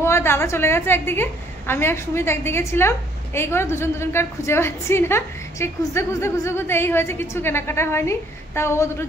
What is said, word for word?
ও আর দাদা চলে গেছে একদিকে, আমি আর সুমিত একদিকে ছিলাম। এই করে দুজন দুজনকার খুঁজে পাচ্ছি না, সেই খুঁজতে খুঁজতে খুঁজতে খুঁজতে এই হয়েছে, কিছু কেনাকাটা হয়নি। তা ও দুটো